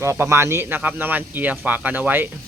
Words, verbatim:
ก็ประมาณนี้นะครับน้ำมันเกียร์ฝากกันเอาไว้